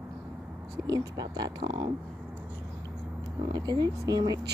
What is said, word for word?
See, it's about that tall. Like a sandwich.